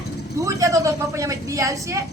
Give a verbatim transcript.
દૂર જતો તો પપ્પા અમે બી આવશે